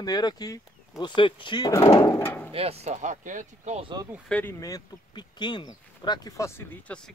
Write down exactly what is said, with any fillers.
maneira que você tira essa raquete causando um ferimento pequeno para que facilite a